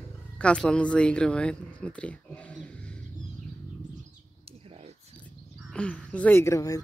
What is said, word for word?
Каслан заигрывает, смотри. Играется. Заигрывает.